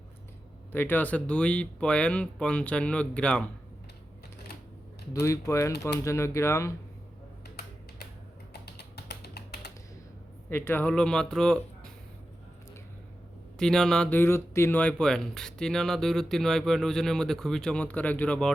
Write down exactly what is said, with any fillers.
তো এটা আছে দুই পয়েন্ট পঞ্চান্ন গ্রাম, দুই পয়েন্ট পঞ্চান্ন গ্রাম। এটা হলো মাত্র তিন আনা দুই রুত্তি নয় পয়েন্ট, তিন আনা দুই রুত্তি নয় পয়েন্ট ওজনের মধ্যে খুবই চমৎকার এক জোড়া